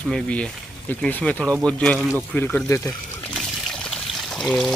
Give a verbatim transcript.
इसमें भी है, लेकिन इसमें थोड़ा बहुत जो है हम लोग फील कर देते हैं।